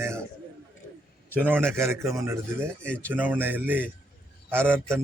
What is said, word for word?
ಚುನಾವಣೆ ಕಾರ್ಯಕ್ರಮ ನಡೆದಿದೆ. ಈ ಚುನಾವಣೆಯಲ್ಲಿ ಆರ್ ಆರ್ ತಂಡ